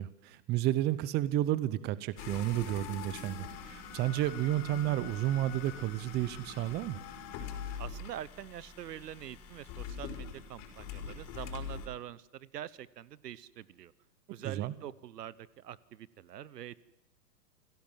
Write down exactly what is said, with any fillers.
Müzelerin kısa videoları da dikkat çekiyor. Onu da gördüm geçen gün. Sence bu yöntemler uzun vadede kalıcı değişim sağlar mı? Aslında erken yaşta verilen eğitim ve sosyal medya kampanyaları zamanla davranışları gerçekten de değiştirebiliyor. Çok güzel. Özellikle okullardaki aktiviteler ve